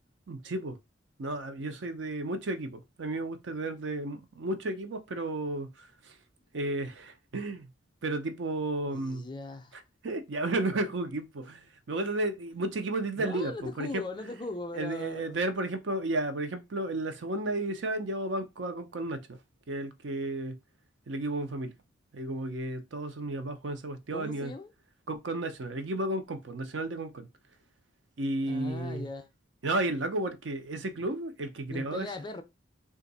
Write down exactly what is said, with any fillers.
Sí, pues. No, yo soy de muchos equipos. A mí me gusta tener de muchos equipos, pero eh, pero tipo Ya. ya, pero no me juego equipo. Me gusta tener muchos equipos de distintas No, ligas. no te Pues, por juzgo, ejemplo, no te juzgo, eh, eh, pero... tener, por ejemplo, ya, por ejemplo, en la segunda división yo banco a con, con Nacho, que es el que el equipo de mi familia. Ahí como que todos son mis papás juegan esa ¿Cómo cuestión y se van llama? con, con Nacional, el equipo de Concon, pues, Nacional de Concon. Ah, Y ya. no, y es loco porque ese club, el que De creó pelea de ese, perro.